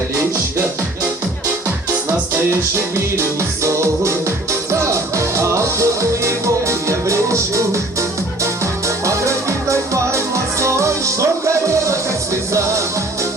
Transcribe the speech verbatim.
Речка с настоящим бирюзом, а около его я в речку по гранитой под глазом, что горело, как слеза.